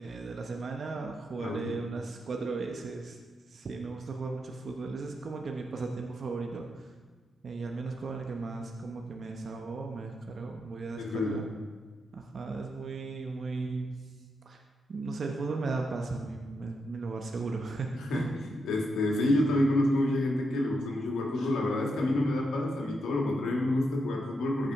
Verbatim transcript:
Eh, de la semana jugaré unas cuatro veces. Sí, me gusta jugar mucho fútbol. Ese es como que mi pasatiempo favorito. Eh, y al menos con el que más como que me desahogo, me descargo, voy a Es verdad. descargar. Ajá, es muy, muy... No sé, el fútbol me da paz a mí, es mi lugar seguro. Este, sí, yo también conozco mucha gente que le gusta mucho jugar fútbol. La verdad es que a mí no me da paz, a mí todo lo contrario me gusta jugar fútbol porque